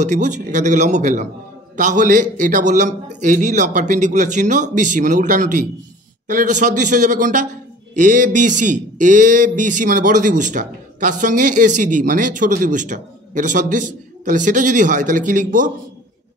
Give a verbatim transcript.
অতিভুজ এখান থেকে লম্ব ফেললাম, তাহলে এটা বললাম এডি পারপেন্ডিকুলার চিহ্ন বিসি মানে উল্টানো টি, তাহলে এটা সদৃশ হয়ে যাবে কোনটা এ বিসি, এ বিসি মানে বড় ত্রিভুজটা, তার সঙ্গে এসিডি মানে ছোট ত্রিভুজটা, এটা সদৃশ। তাহলে সেটা যদি হয় তাহলে কি লিখব